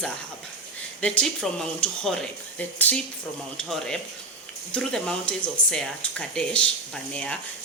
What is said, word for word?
Zahab. The trip from Mount Horeb, the trip from Mount Horeb through the mountains of Seir to Kadesh Barnea